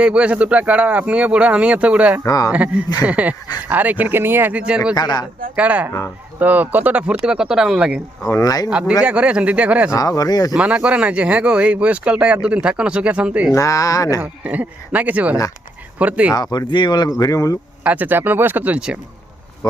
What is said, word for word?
এই বয়সে দুটা কাড়া, আপনিও বুড়া আমিও তো বুড়া, আর এখানকে নিয়ে আসিছেন বলছি কাড়া। তো কতটা ফুর্তি বা কতটা আনন্দ লাগে? আর দিদিয়া ঘরে আছেন? দিদিয়া ঘরে আছেন? মানা করে না যে হ্যাঁ গো এই বয়সকালটা আর দুদিন থাকো না সুখে শান্তি? না না কিছু বলে না, ফুর্তি ফুর্তি বলে ঘুরে মুলু। আচ্ছা আচ্ছা, আপনার বয়স কত চলছে?